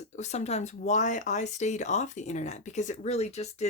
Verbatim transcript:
sometimes why I stayed off the internet, because it really just did